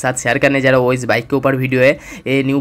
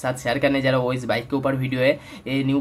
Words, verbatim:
साथ शेयर करने जा रहा हूँ वो इस बाइक के ऊपर वीडियो है। ये न्यू